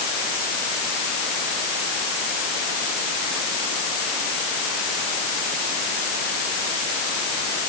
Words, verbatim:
(no speech)